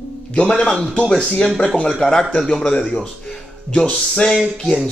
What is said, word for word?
Yo me mantuve siempre con el carácter de hombre de Dios. Yo sé quién